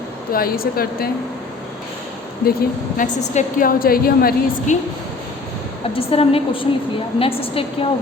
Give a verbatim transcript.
तो आइए इसे करते हैं। देखिए नेक्स्ट स्टेप क्या हो जाएगी हमारी इसकी। अब जिस तरह हमने क्वेश्चन लिख लिया, अब नेक्स्ट स्टेप क्या होगी